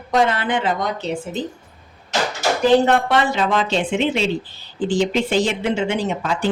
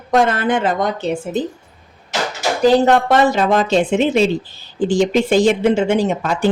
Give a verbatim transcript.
சூப்பரான ரவா கேசரி, தேங்காய் பால் ரவா கேசரி ரெடி. இது எப்படி செய்யறதுன்றதை நீங்கள் பார்த்தீங்க.